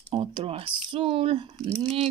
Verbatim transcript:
otro azul, negro.